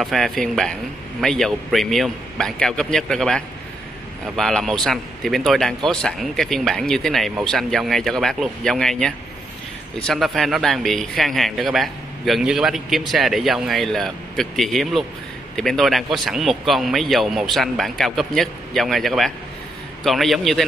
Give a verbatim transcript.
Pha phiên bản máy dầu Premium bản cao cấp nhất đó các bác, và là màu xanh. Thì bên tôi đang có sẵn cái phiên bản như thế này màu xanh, giao ngay cho các bác luôn, giao ngay nhé. Thì Santa Fe nó đang bị khan hàng cho các bác, gần như các bác kiếm xe để giao ngay là cực kỳ hiếm luôn. Thì bên tôi đang có sẵn một con máy dầu màu xanh bản cao cấp nhất, giao ngay cho các bác. Còn nó giống như thế này.